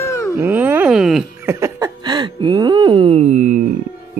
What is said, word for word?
Mmm. Mmm.